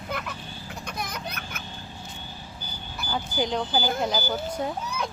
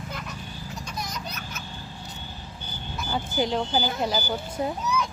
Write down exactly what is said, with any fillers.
আর ছেলে ওখানে খেলা করছে।